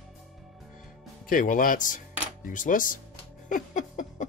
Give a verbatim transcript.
Okay, well that's useless.